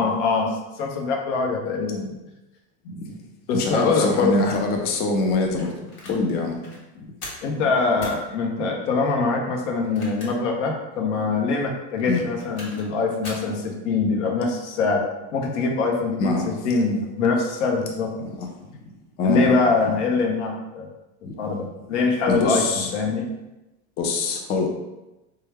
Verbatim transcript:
اه سامسونج احلى حاجه تقريبا، بس انا احلى حاجه بس هو مميز كل يعني. انت ما انت طالما معاك مثلا المبلغ ده، طب ما ليه ما تتجهش مثلا للايفون مثلا ستاشر بيبقى بنفس السعر، ممكن تجيب ايفون ستاشر بنفس السعر بالظبط. ليه بقى ايه اللي يمنعك الحوار ده؟ ليه مش حابب الايفون؟ فاهمني؟ بص هو